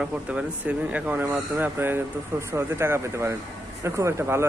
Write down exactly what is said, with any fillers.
করতে পারেন। সেভিং অ্যাকাউন্টের মাধ্যমে আপনারা কিন্তু খুব সহজে টাকা পেতে পারেন, খুব একটা ভালো